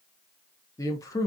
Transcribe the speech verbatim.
The improvement